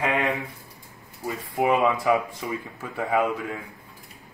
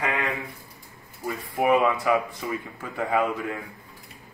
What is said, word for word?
pan with foil on top so we can put the halibut in.